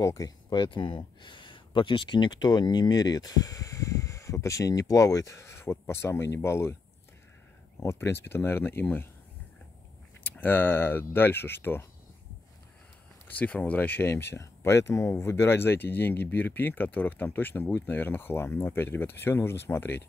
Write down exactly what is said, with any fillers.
палкой, поэтому практически никто не меряет, точнее не плавает вот по самой не балуй. Вот в принципе-то, наверное, и мы. Дальше что? К цифрам возвращаемся. Поэтому выбирать за эти деньги би эр пи, которых там точно будет, наверное, хлам. Но опять, ребята, все нужно смотреть.